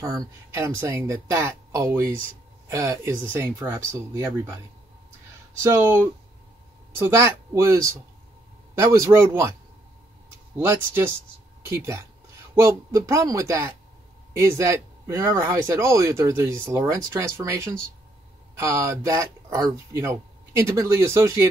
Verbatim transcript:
term, and I'm saying that that always uh, is the same for absolutely everybody. So, so that was that was road one. Let's just keep that. Well, the problem with that is that, remember how I said, oh, there are these Lorentz transformations uh, that are, you know, intimately associated